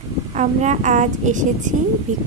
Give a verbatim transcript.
আমরা আজ এসেছি